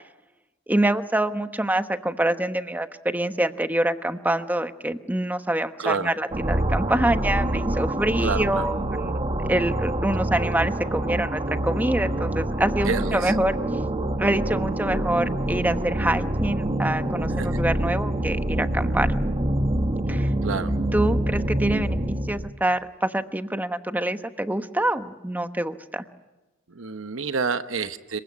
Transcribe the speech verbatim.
Y me ha gustado mucho más a comparación de mi experiencia anterior acampando, de que no sabíamos armar Claro. la tienda de campaña, me hizo Claro, claro. frío, el unos animales se comieron nuestra comida, entonces ha sido mucho Entiendo, sí. mejor, me ha dicho mucho mejor ir a hacer hiking, a conocer un lugar nuevo que ir a acampar. Claro. ¿Tú crees que tiene beneficios estar pasar tiempo en la naturaleza? ¿Te gusta o no te gusta? Mira, este